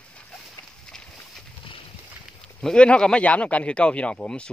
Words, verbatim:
มื้ออื่นเฮาก็มายามนำกันคือเก่าพี่น้องผม